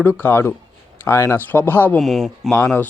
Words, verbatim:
కాడు. ఆయన స్వభావము మానవ